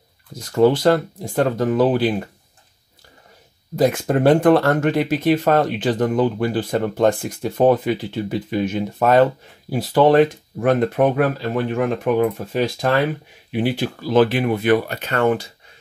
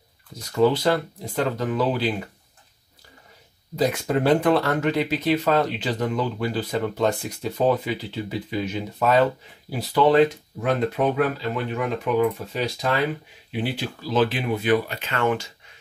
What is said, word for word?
It is closer. Instead of downloading the experimental Android A P K file, you just download Windows seven plus sixty-four thirty-two bit version file, install it, run the program, and when you run the program for the first time, you need to log in with your account